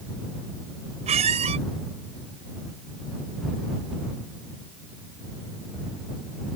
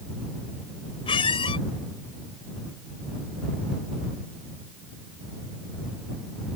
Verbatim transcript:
(no speech)